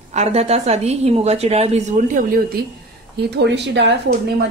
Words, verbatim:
अर्धा तास आधी ही मुगाची डाळ भिजवून ठेवली होती. ही थोडीशी डाळ फोडणीमध्ये